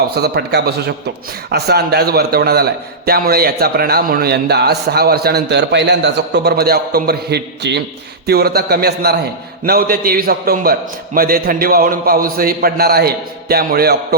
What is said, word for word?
पावसाचा फटका बसू शकतो असा अंदाज वर्तवण्यात आलाय. त्यामुळे याचा परिणाम म्हणून यंदा सहा वर्षानंतर पहिल्यांदाच ऑक्टोबरमध्ये ऑक्टोबर हीटची तीव्रता कमी असणार आहे. नऊ ते तेवीस ऑक्टोबर मध्ये थंडी वाढून पाऊसही पडणार आहे. त्यामुळे ऑक्टोबर